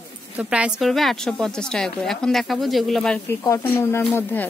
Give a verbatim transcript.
তো প্রাইস করবে আটশো পঞ্চাশ টাকা করে। এখন দেখাবো যেগুলো আর কি কটন ওড়নার মধ্যে